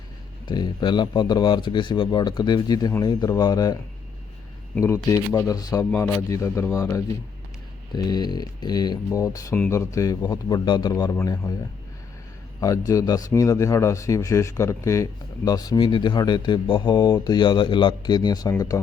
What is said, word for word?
ਤੇ ਪਹਿਲਾਂ ਆਪਾਂ ਦਰਬਾਰ 'ਚ ਗਏ ਸੀ ਬਾਬਾ ਅੜਕ ਦੇਵ ਜੀ ਦੇ। ਹੁਣ ਇਹ ਦਰਬਾਰ ਹੈ ਗੁਰੂ ਤੇਗ ਬਹਾਦਰ ਸਾਹਿਬ ਮਹਾਰਾਜ ਜੀ ਦਾ ਦਰਬਾਰ ਹੈ ਜੀ। ਤੇ ਇਹ ਬਹੁਤ ਸੁੰਦਰ ਤੇ ਬਹੁਤ ਵੱਡਾ ਦਰਬਾਰ ਬਣਿਆ ਹੋਇਆ। ਅੱਜ ਦਸਵੀਂ ਦਾ ਦਿਹਾੜਾ ਸੀ, ਵਿਸ਼ੇਸ਼ ਕਰਕੇ ਦਸਵੀਂ ਦੇ ਦਿਹਾੜੇ 'ਤੇ ਬਹੁਤ ਜ਼ਿਆਦਾ ਇਲਾਕੇ ਦੀਆਂ ਸੰਗਤਾਂ